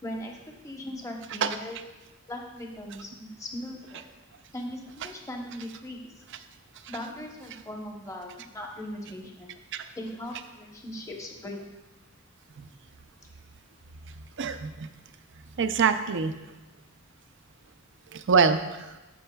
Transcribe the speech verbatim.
When expectations are clear, life becomes smoother and misunderstanding decrease. Boundaries are a form of love, not limitation. They help relationships breathe. Exactly. Well,